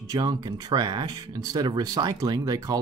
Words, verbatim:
junk and trash. Instead of recycling, they call